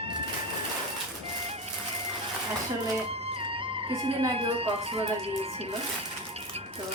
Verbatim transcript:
আসলে কিছুদিন আগেও কক্সবাজার গিয়েছিল, তো